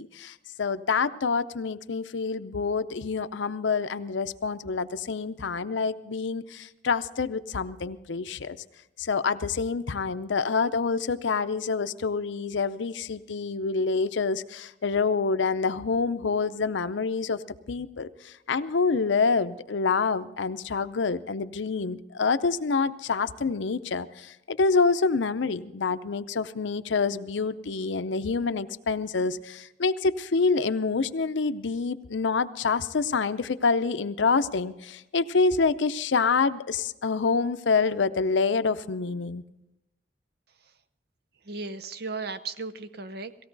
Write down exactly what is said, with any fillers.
So that thought makes me feel both hu- humble and responsible at the same time, like being trusted with something precious. So at the same time, the earth also carries our stories. Every city, villages, road, and the home holds the memories of the people and who lived, loved, and struggled and dreamed. Earth is not just a nature; it is also memory. That mix of nature's beauty and the human expenses makes it feel emotionally deep, not just a scientifically interesting. It feels like a shared s- a home filled with a layer of meaning. Yes, you are absolutely correct.